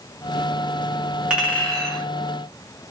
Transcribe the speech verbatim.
(no speech)